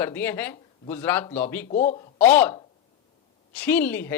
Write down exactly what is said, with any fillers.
कर दिए हैं गुजरात लॉबी को और छीन ली है